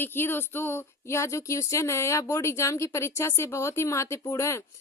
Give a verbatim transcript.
देखिए दोस्तों, यह जो क्वेश्चन है यह बोर्ड एग्जाम की परीक्षा से बहुत ही महत्वपूर्ण है।